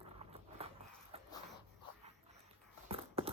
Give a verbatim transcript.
(no speech)